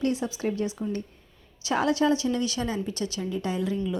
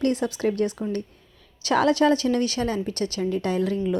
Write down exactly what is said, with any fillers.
Please subscribe చేసుకోండి. చాలా చాలా చిన్న విషయాలు అనిపించచ్చండి టైలరింగ్లో.